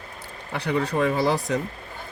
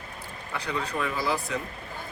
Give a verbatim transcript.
আশা করি সবাই ভালো আছেন।